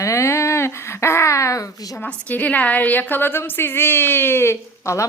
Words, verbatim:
Ee, aa, pijamaskeliler, yakaladım sizi. Alam